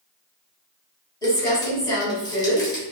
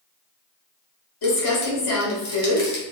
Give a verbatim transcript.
Disgusting sound of food.